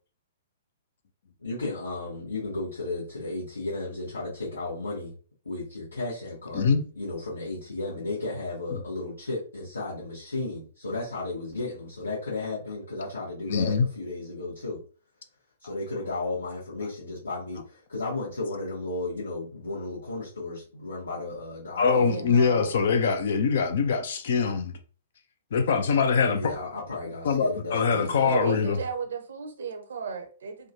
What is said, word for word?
You can um you can go to the to the A T Ms and try to take out money with your Cash App card, mm-hmm. you know, from the A T M, and they can have a, a little chip inside the machine. So that's how they was getting them. So that could have happened because I tried to do that mm-hmm. a few days ago too. So they could have got all my information just by me, because I went to one of them little, you know, one of the little corner stores run by the. Uh, the oh yeah, so they got yeah, you got you got skimmed. They probably somebody had a. Yeah, I, I probably got. Somebody had a card reader. They did that with the food stamp card. They did